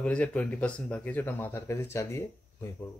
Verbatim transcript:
বলে যে twenty percent বাকি আছে, ওটা মাথার কাছে চালিয়ে ঘুমিয়ে পড়বো।